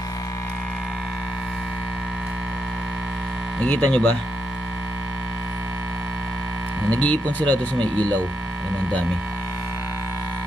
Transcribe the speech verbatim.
Nakikita nyo ba? Nag-iipon sila doon sa may ilaw. Ayun, ang dami.